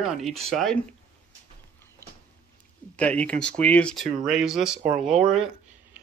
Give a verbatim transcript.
on each side that you can squeeze to raise this or lower it.